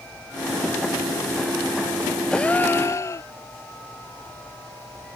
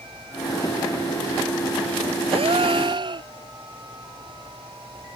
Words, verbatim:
(no speech)